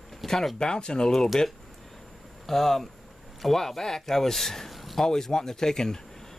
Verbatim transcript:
kind of bouncing a little bit. Um, a while back I was always wanting to take and